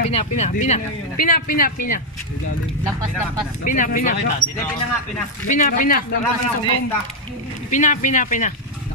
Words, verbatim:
Pina, pina, pina. Pina, pina, pina. Lampas, lampas. Pina, pina. Pina nga, pina. Pina, pina. Pina, pina, pina.